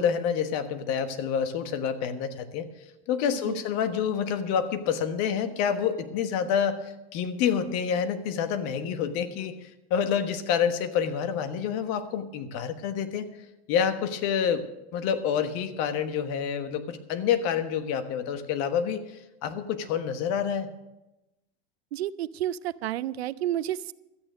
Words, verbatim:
तो है ना जैसे आपने बताया आप सलवार सूट सलवार पहनना चाहती हैं, तो क्या सूट सलवार जो मतलब जो आपकी पसंदें हैं, क्या वो इतनी ज़्यादा कीमती होती हैं या है ना इतनी ज़्यादा महँगी होती हैं कि मतलब जिस कारण से परिवार वाले जो हैं वो आपको इनकार कर देते हैं? या कुछ मतलब और ही कारण जो है मतलब कुछ अन्य कारण जो कि आपने बताया उसके अलावा भी आपको कुछ और नज़र आ रहा है? जी, देखिए उसका कारण क्या है कि मुझे स